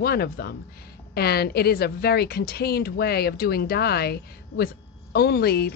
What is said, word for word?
one of them. And it is a very contained way of doing dye with only